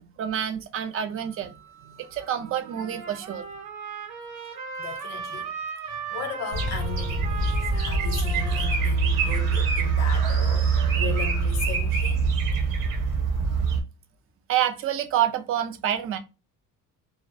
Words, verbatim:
romance, and adventure. It's a comfort movie for sure. Definitely. What about animated movies? Have you seen anything good in that uh, realm recently? I actually caught up on Spider Man.